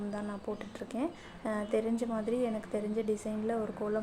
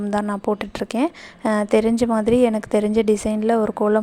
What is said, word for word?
தான் நான் போட்டுட்ருக்கேன். தெரிஞ்ச மாதிரி எனக்கு தெரிஞ்ச டிசைனில் ஒரு கோலம்